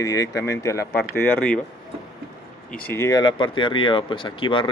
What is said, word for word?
directamente a la parte de arriba, y si llega a la parte de arriba, pues aquí va a